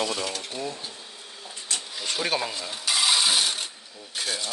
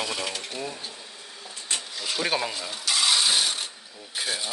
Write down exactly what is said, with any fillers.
하고 나오고 어, 소리가 막 나요. 오케이.